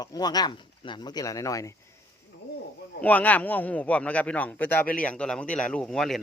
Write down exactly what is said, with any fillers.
ง่วงงามนั่นบางทีหลานน้อยๆนี่ง่วงงามง่วงหูพร้อมนะครับพี่น้องไปตาไปเลี้ยงตัวละบางทีหลานลูกง่วงเลี้ยง